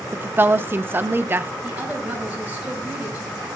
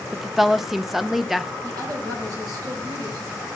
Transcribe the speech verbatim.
but the fellow seemed suddenly deaf. The other rebels will still greet it.